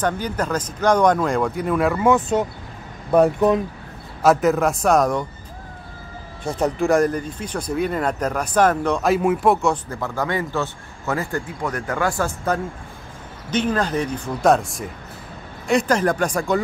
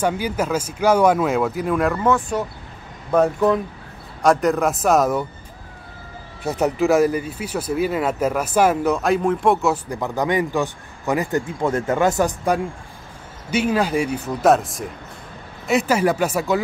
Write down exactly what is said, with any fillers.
ambiente es reciclado a nuevo. Tiene un hermoso balcón aterrazado. Ya a esta altura del edificio se vienen aterrazando. Hay muy pocos departamentos con este tipo de terrazas tan dignas de disfrutarse. Esta es la Plaza Colón.